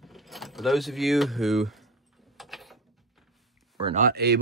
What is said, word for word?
For those of you who were not able